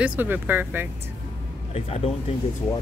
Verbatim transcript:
This would be perfect. I, I don't think it's water.